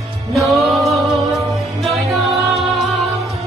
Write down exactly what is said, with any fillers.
No.